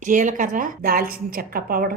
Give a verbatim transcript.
జీలకర్ర, దాల్చిన చెక్క పౌడర్,